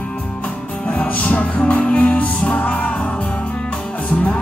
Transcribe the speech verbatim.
And I'll chuckle and you smile as a